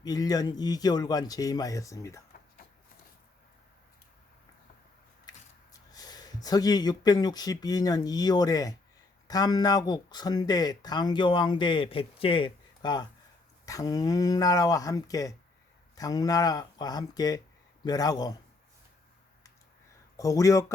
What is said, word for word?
일 년 이 개월간 재임하였습니다. 서기 육백육십이 년 이월에 담나국 선대 당교왕대 백제가 당나라와 함께 당나라와 함께 멸하고 고구려